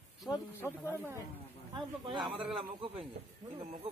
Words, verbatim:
আমাদের মুখ